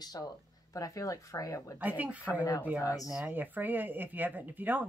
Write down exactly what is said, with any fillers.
still, but I feel like Freya would. I think Freya would be all right now. Yeah, Freya. If you haven't, if you don't